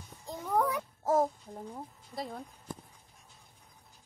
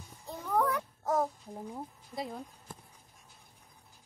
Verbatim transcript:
Imut. Oh, alam mo, gayon.